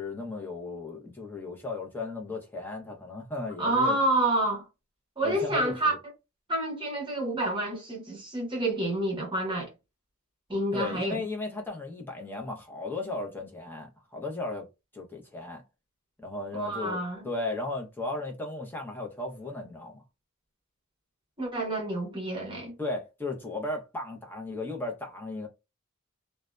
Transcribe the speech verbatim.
那么有就是有校友捐了那么多钱，他可能也是哦，我在想他他们捐的这个五百万是只是这个典礼的话，那应该对，还有因为因为他当时一百年嘛，好多校友捐钱，好多校友就是给钱，然后然后就哇，对，然后主要是那灯笼下面还有条幅呢，你知道吗？那那牛逼了嘞！对，就是左边儿棒打上一个，右边儿打上一个，